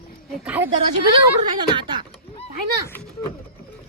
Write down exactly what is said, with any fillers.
काय दरवाजे पण उघडून राहिला ना आता काय ना